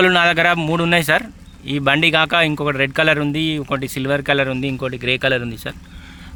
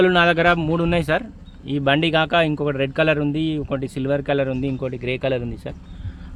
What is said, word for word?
నా దగ్గర మూడు ఉన్నాయి సార్. ఈ బండి కాక ఇంకొకటి రెడ్ కలర్ ఉంది, ఇంకోటి సిల్వర్ కలర్ ఉంది, ఇంకోటి గ్రే కలర్ ఉంది సార్.